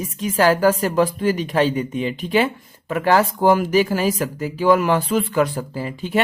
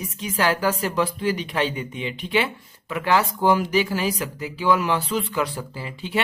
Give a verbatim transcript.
इसकी सहायता से वस्तुएं दिखाई देती है। ठीक है, प्रकाश को हम देख नहीं सकते, केवल महसूस कर सकते हैं। ठीक है।